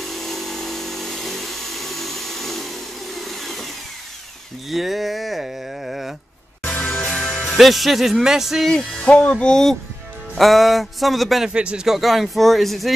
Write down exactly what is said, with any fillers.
Yeah. This shit is messy, horrible. Uh, some of the benefits it's got going for it is it's